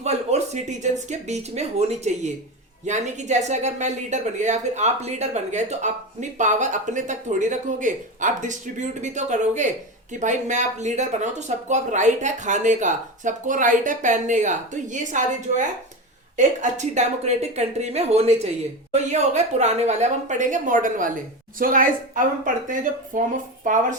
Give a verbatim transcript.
और सिटीजन्स के बीच में होनी चाहिए। यानी कि जैसे अगर मैं लीडर बन गया या फिर आप लीडर बन गए तो अपनी पावर अपने तक थोड़ी रखोगे, आप डिस्ट्रीब्यूट भी तो करोगे कि भाई मैं आप लीडर बनाऊं तो सबको अब राइट है खाने का, सबको राइट है पहनने का। तो ये सारे जो है एक अच्छी डेमोक्रेटिक कंट्री में होने चाहिए। तो ये हो गए पुराने वाले, अब हम पढ़ेंगे मॉडर्न वाले। सो so गाइज अब हम पढ़ते हैं जो फॉर्म ऑफ पावर